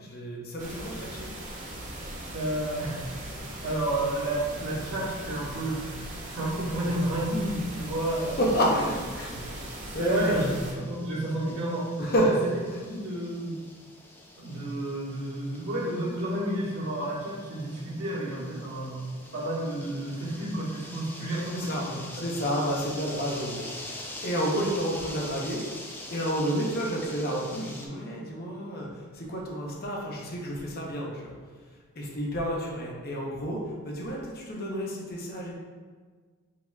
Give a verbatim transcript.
Euh, ça va être comment euh, Alors, la, la chasse, c'est un peu, c'est un peu Brandon Brady, tu vois. Ouais, j'ai soixante-quinze ans. de, de, de, ouais, de, de m'amuser sur la chasse, j'ai discuté avec un, pas mal de spécifiques quand tu gères comme ça. C'est ça, bah, c'est bien ça. Et en gros, je suis en train d'attaquer. Et à un moment donné, tu vois, j'accélère un peu. C'est quoi ton Insta? Enfin, je sais que je fais ça bien, tu vois. Et c'était hyper naturel. Et en gros, bah, tu vois, tu te donnerais si t'es sage.